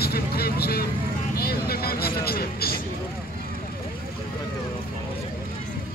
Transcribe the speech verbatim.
comes in on the monster trucks.